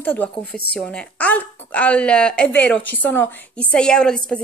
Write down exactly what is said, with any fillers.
tua confessione. Al, al, è vero, ci sono i sei euro di spese